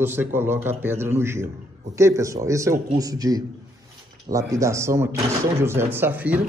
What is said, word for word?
Você coloca a pedra no gelo. Ok, pessoal? Esse é o curso de lapidação aqui em São José do Safira.